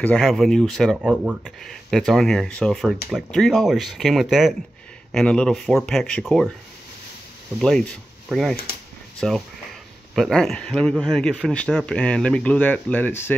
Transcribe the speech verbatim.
because I have a new set of artwork that's on here. So for like three dollars, came with that and a little four pack Shakur, the blades, pretty nice. So, but all right, let me go ahead and get finished up and let me glue that, let it sit.